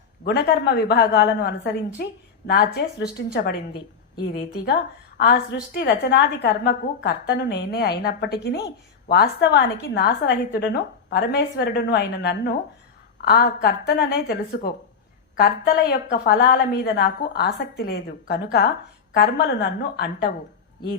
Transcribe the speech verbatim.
గుణకర్మ విభాగాలను అనుసరించి నాచే సృష్టించబడింది. ఈ రీతిగా ఆ సృష్టి రచనాది కర్మకు కర్తను నేనే అయినప్పటికీ వాస్తవానికి నాశరహితుడను పరమేశ్వరుడును అయిన నన్ను ఆ కర్తననే తెలుసుకో. కర్తల యొక్క ఫలాల మీద నాకు ఆసక్తి లేదు కనుక కర్మలు నన్ను అంటవు. ఈ